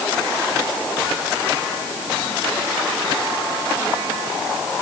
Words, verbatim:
(no speech)